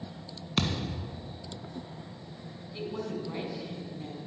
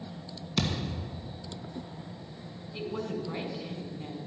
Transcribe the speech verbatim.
It was a great game.